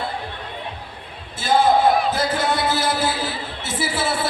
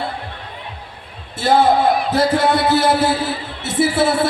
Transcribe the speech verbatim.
या देख रहे हैं कि अभी इसी तरह से